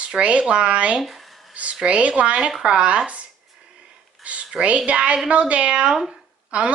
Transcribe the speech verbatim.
straight line, straight line across, straight diagonal down,